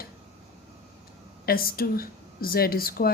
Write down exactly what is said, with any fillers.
S two Z square